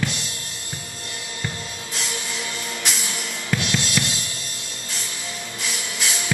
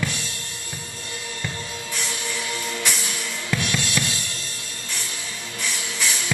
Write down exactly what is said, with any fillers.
(no speech)